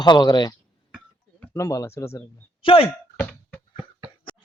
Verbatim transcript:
ভালো করে ভালো ছিল স্যার সেই